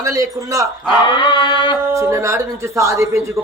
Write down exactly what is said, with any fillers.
లేకున్నా చిన్ననాటి నుంచి సాధి పెంచి